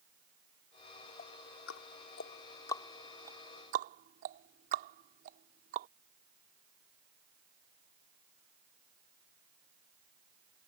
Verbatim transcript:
(no speech)